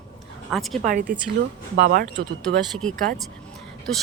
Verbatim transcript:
আজকে বাড়িতে ছিল বাবার চতুর্থবার্ষিকী কাজ, তো